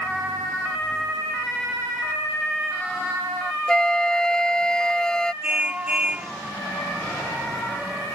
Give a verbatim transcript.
(no speech)